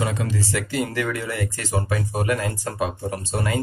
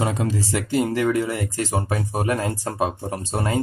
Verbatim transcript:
வணக்கம், this is Sakti. இந்த வீடியோல exercise one point four ல ninth sum பார்க்க போறோம். So ninth